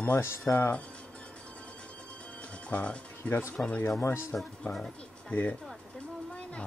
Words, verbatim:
山下とか平塚の山下とかで